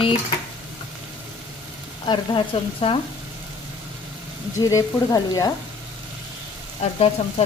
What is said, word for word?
मीठ, अर्धा चमचा जिरेपूड घालूया, अर्धा चमचा